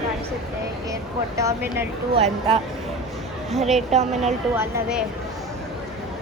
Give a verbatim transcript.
ಕಾಣಿಸುತ್ತೆ airport terminal two ಅಂತ. ಅರೆ ಟರ್ಮಿನಲ್ ಟೂ ಅಲ್ಲವೇ